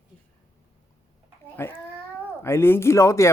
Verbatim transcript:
ไอรีนกิโลเตี๋ย